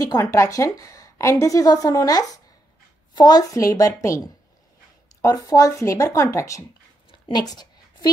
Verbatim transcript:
the contraction, and this is also known as false labor pain or false labor contraction. Next,